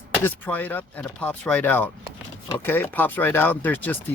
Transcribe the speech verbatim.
Just pry it up and it pops right out. Okay, it pops right out. There's just the